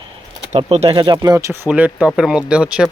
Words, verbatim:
তারপর দেখা যায় আপনার হচ্ছে ফুলের টপের মধ্যে হচ্ছে